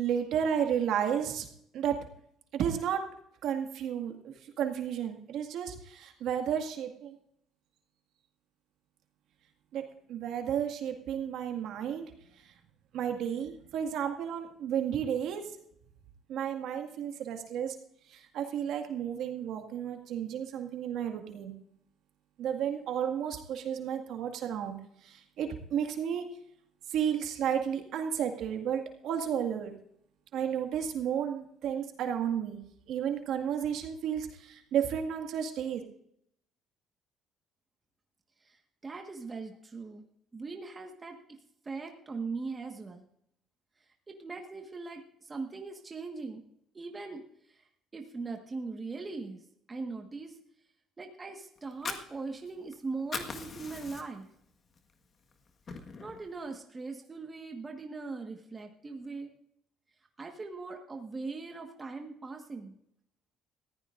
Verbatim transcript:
Later, I realized that it is not confu- confusion, it is just weather shaping that weather shaping my mind, my day. For example, on windy days, my mind feels restless. I feel like moving, walking, or changing something in my routine. The wind almost pushes my thoughts around. It makes me feel slightly unsettled but also alert. I notice more things around me. Even conversation feels different on such days. That is very true. Wind has that effect on me as well. It makes me feel like something is changing, even if nothing really is. I notice, like, I start questioning small things in my life, not in a stressful way, but in a reflective way. I feel more aware of time passing.